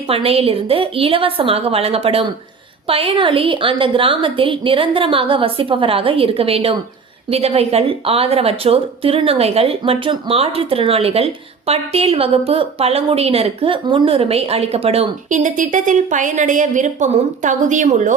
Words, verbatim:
பண்ணையிலிருந்து இலவசமாக வழங்கப்படும். பயனாளி அந்த கிராமத்தில் நிரந்தரமாக வசிப்பவராக இருக்க வேண்டும். விதவைகள், ஆதரவற்றோர், திருநங்கைகள் மற்றும் மாற்றுத்திறனாளிகள், பட்டியல் வகுப்பு பழங்குடியினருக்கு முன்னுரிமை அளிக்கப்படும். இந்த திட்டத்தில் பயனடைய விருப்பமும் தகுதியும் உள்ளோர்